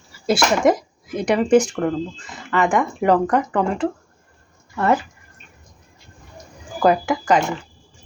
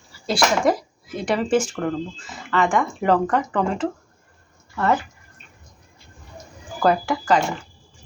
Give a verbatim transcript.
এর সাথে এটা আমি পেস্ট করে নেব, আদা, লঙ্কা, টমেটো আর কয়েকটা কাজু।